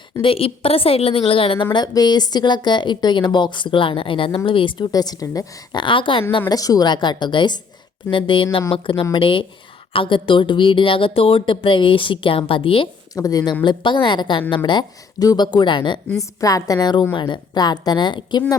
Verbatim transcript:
ഇത് ഇപ്പുറ സൈഡിൽ നിങ്ങൾ കാണാം നമ്മുടെ വേസ്റ്റുകളൊക്കെ ഇട്ട് വയ്ക്കുന്ന ബോക്സുകളാണ്. അതിനകത്ത് നമ്മൾ വേസ്റ്റ് ഇട്ട് വെച്ചിട്ടുണ്ട്. ആ കാണുന്ന നമ്മുടെ ഷൂറാക്കാട്ടോ ഗൈസ്. പിന്നെ അതേ നമുക്ക് നമ്മുടെ അകത്തോട്ട് വീടിനകത്തോട്ട് പ്രവേശിക്കാൻ പതിയെ. അപ്പോൾ ഇത് നമ്മളിപ്പോൾ നേരെ കാണുന്ന നമ്മുടെ രൂപക്കൂടാണ്, മീൻസ് പ്രാർത്ഥന റൂമാണ്. പ്രാർത്ഥനയ്ക്കും